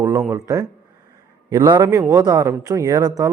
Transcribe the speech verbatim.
உள்ளவங்கள்ட்ட எல்லாருமே ஓத ஆரம்பித்தோம். ஏறத்தாழ